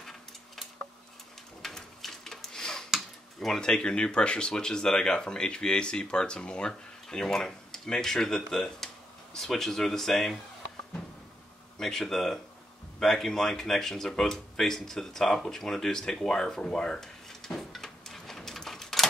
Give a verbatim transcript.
You want to take your new pressure switches that I got from H V A C Parts and More, and you want to make sure that the switches are the same. Make sure the vacuum line connections are both facing to the top. What you want to do is take wire for wire.